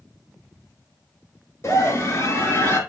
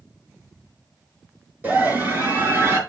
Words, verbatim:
(no speech)